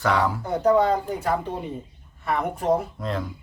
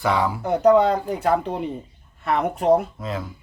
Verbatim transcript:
สามเออแต่ว่าเลขสามตัวนี่ห้าหกสองแม่น